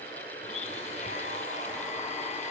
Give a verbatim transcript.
(no speech)